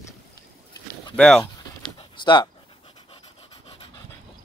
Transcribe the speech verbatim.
Bell, stop.